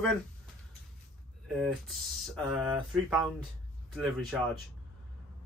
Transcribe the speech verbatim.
It's a three pound delivery charge.